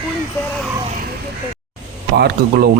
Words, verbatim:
பார்க்குக்குள்ளே